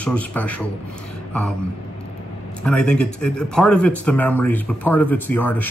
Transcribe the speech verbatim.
so special. Um, and I think it's it, part of it's the memories, but part of it's the artistry.